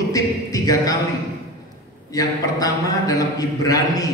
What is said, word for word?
Kutip tiga kali. Yang pertama dalam Ibrani